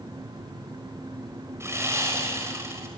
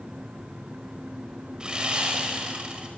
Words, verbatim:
(no speech)